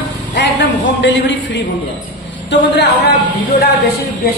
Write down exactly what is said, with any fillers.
একদম home delivery free বন্ধুরা। তো বন্ধুরা আমরা ভিডিওটা বেশি বেশি